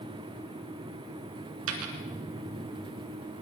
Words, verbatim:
(no speech)